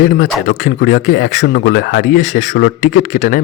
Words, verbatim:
এর ম্যাচে দক্ষিণ কোরিয়াকে এক শূন্য গোলে হারিয়ে শেষ ষোলোর টিকিট কেটে নেয়